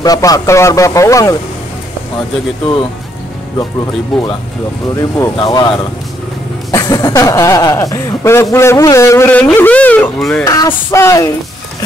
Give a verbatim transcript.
Berapa keluar berapa uang? Ojek gitu dua puluh ribu lah. dua puluh ribu tawar. Banyak bule-bule, bule-bule. Asai.